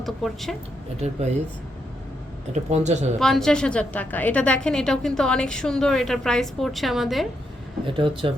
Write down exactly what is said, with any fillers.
কত পড়ছে এটার প্রাইস? এটা পঞ্চাশ হাজার পঞ্চাশ হাজার টাকা। এটা দেখেন, এটাও কিন্তু অনেক সুন্দর। এটার প্রাইস পড়ছে আমাদের, এটা হচ্ছে